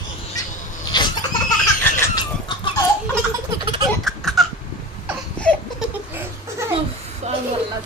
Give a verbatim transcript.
আল্লাহ